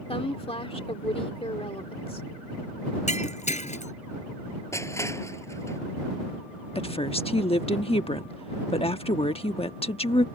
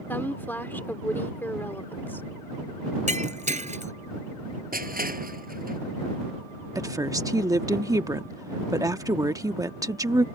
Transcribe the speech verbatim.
Some flash of witty irrelevance. At first he lived in Hebron, but afterward he went to Jerusalem.